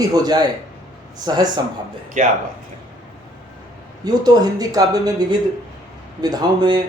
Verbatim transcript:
हो जाए सहज संभाव्य है। क्या बात है। यूँ तो हिंदी काव्य में विविध विधाओं में